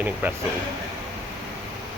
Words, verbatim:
หนึ่งแปดศูนย์